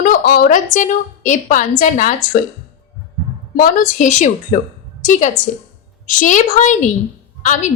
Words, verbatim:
কোনো औरत যেন এ পাঞ্জা না ছোঁয়। মনোজ হেসে উঠল। ঠিক আছে, সে ভয় নেই, আমি